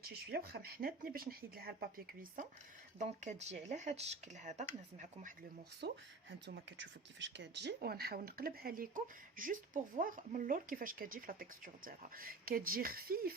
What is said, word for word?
شي شويه واخا محناتني باش نحيد لها البابي كويسون. دونك كتجي على هذا الشكل هذا. نهز معكم واحد لو مورسو ها نتوما كتشوفوا كيفاش كتجي، ونحاول نقلبها لكم جوست بور فوار من اللور كيفاش كتجي في لا تيكستور ديالها. كتجي خفيفه